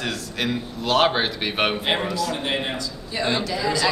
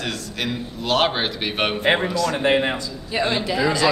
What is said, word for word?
is in the library to be voting for Every us. Every morning they announce it. Yeah, oh, and Dad